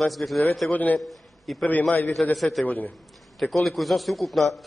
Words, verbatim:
dvije hiljade devete godine i prvi maj dvije hiljade desete godine, te koliko iznosi ukupna